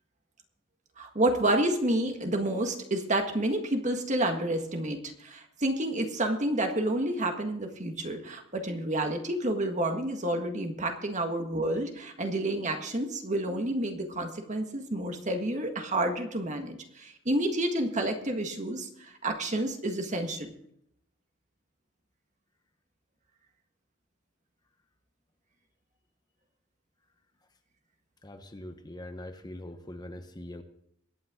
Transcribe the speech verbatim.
What worries me the most is that many people still underestimate, thinking it's something that will only happen in the future. But in reality, global warming is already impacting our world, and delaying actions will only make the consequences more severe and harder to manage. Immediate and collective issues actions is essential. Absolutely, and I feel hopeful when I see young